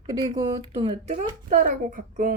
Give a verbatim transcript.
그리고 또 뜨겁다라고 가끔